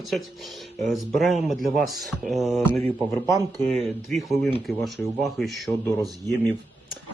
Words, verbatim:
Збираємо для вас нові павербанки. Дві хвилинки вашої уваги щодо роз'ємів